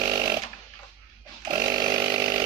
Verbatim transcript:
(no speech)